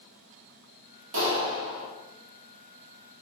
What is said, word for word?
(no speech)